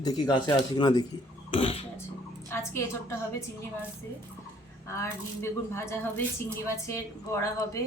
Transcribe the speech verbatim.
দেখি গাছে আছে কিনা দেখি। আজকে এঁচোড়টা হবে চিংড়ি মাছ দিয়ে, আর নিম বেগুন ভাজা হবে, চিংড়ি মাছের বড়া হবে,